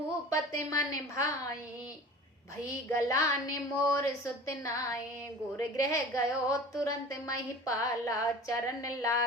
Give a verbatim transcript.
पते मन भाई भई गला ने मोर सुतनाए। गुर गृह गयो तुरंत महिपाला चरण ला